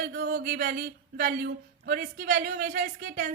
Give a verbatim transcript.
होगी valley value, और इसकी वैल्यू हमेशा इसके टेंस